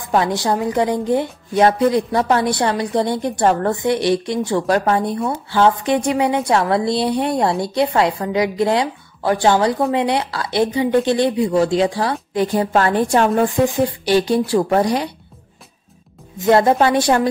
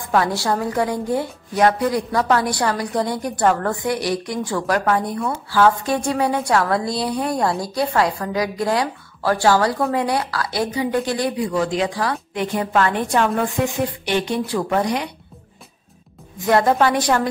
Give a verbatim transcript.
पानी शामिल करेंगे या फिर इतना पानी शामिल करें कि चावलों से एक इंच ऊपर पानी हो। हाफ के जी मैंने चावल लिए हैं यानी कि पाँच सौ ग्राम, और चावल को मैंने एक घंटे के लिए भिगो दिया था। देखें पानी चावलों से सिर्फ एक इंच ऊपर है। ज्यादा पानी शामिल